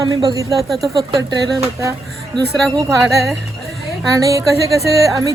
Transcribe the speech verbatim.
आम्ही बघितला होता तो फक्त ट्रेलर होता, दुसरा खूप हार्ड आहे आणि कसे कसे आम्ही